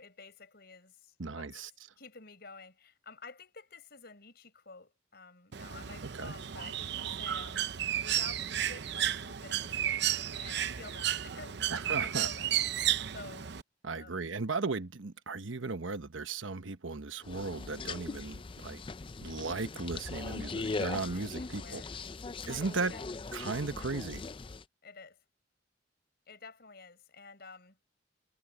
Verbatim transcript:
it basically is what's Nice. keeping me going. Um, I think that this is a Nietzsche quote. Um, I might be Okay. wrong, but I think he said, "Without music, life would have been a waste," and I feel I feel that. So, I um agree, and by the way, didn't are you even aware that there's some people in this world that don't even, like like listening to music? They're Yeah. not music people. Isn't that kinda crazy? It is. It definitely is, and, um